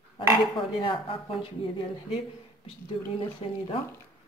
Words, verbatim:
غنضيفوا عليها ا بونط شويه ديال الحليب باش تذوب لينا سنيده.